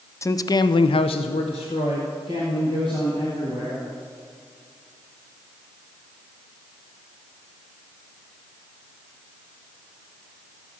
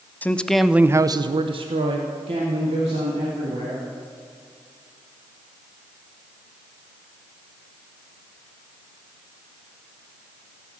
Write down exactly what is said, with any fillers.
Since gambling houses were destroyed, gambling goes on everywhere.